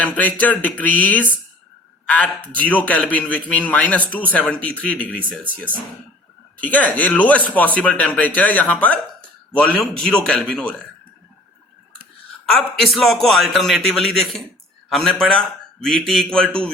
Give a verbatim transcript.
temperature decrease at zero Kelvin, which mean minus two seventy-three degree Celsius. ठीक है, ये lowest possible temperature है, यहां पर वॉल्यूम जीरो केल्विन हो रहा है। अब इस लॉ को अल्टरनेटिवली देखें, हमने पढ़ा वी टी इक्वल टू